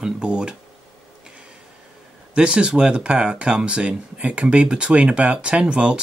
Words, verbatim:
board. This is where the power comes in. It can be between about ten volts